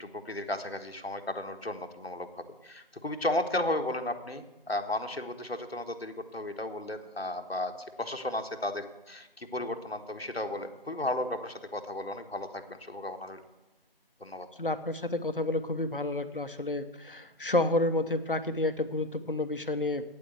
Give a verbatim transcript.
একটু প্রকৃতির কাছাকাছি সময় কাটানোর জন্য তুলনামূলকভাবে। তো খুবই চমৎকারভাবে বললেন আপনি। আ মানুষের মধ্যে সচেতনতা তৈরি করতে হবে এটাও বললেন। আ বা যে প্রশাসন আছে তাদের কি পরিবর্তন আনতে হবে সেটাও বললেন। খুবই ভালো লাগলো আপনার সাথে কথা বলে। অনেক ভালো থাকবেন। শুভকামনা রইল। ধন্যবাদ। আসলে আপনার সাথে কথা বলে খুবই ভালো লাগলো। আসলে শহরের মধ্যে প্রাকৃতিক একটা গুরুত্বপূর্ণ বিষয় নিয়ে